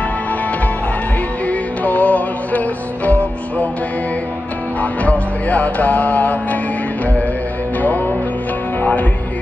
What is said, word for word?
Ανήκητος στο ψωμί, αγνώστρια τα μιλένιος.